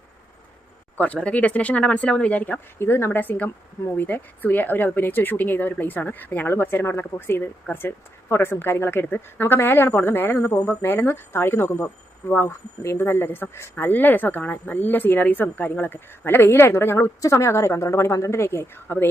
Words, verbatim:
കുറച്ച് പേർക്ക് ഈ ഡെസ്റ്റിനേഷൻ കണ്ടാൽ മനസ്സിലാവുമെന്ന് വിചാരിക്കാം. ഇത് നമ്മുടെ സിംഗം മൂവിയുടെ സൂര്യ ഒരു അഭിനയിച്ച് ഷൂട്ടിംഗ് ചെയ്ത ഒരു പ്ലേസ് ആണ്. അപ്പോൾ ഞങ്ങളും കുറച്ച് നേരം അവിടെ നിന്നൊക്കെ പോസ്റ്റ് ചെയ്ത് കുറച്ച് ഫോട്ടോസും കാര്യങ്ങളൊക്കെ എടുത്ത് നമുക്ക് മേലെയാണ് പോകുന്നത്. മേലെ നിന്ന് പോകുമ്പോൾ മേലെ നിന്ന് താഴേക്ക് നോക്കുമ്പോൾ വാവ്, എന്ത് നല്ല രസം, നല്ല രസമാണ് കാണാൻ, നല്ല സീനറീസും കാര്യങ്ങളൊക്കെ. നല്ല വെയിലായിരുന്നു. ഞങ്ങൾ ഉച്ച സമയം ആകാറായി, പന്ത്രണ്ട് മണി പന്ത്രണ്ടരയൊക്കെ ആയി. അപ്പോൾ